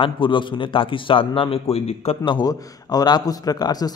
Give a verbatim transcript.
ध्यानपूर्वक सुने ताकि साधना में कोई दिक्कत न हो और आप उस प्रकार से